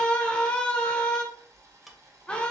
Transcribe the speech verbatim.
(no speech)